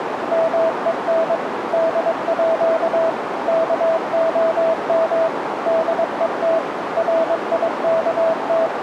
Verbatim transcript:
(no speech)